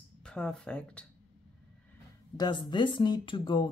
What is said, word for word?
Perfect. Does this need to go